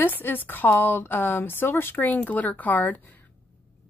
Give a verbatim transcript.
This is called um, Silver Screen Glitter Card.